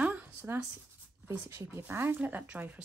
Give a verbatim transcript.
So that's the basic shape of your bag. Let that dry for a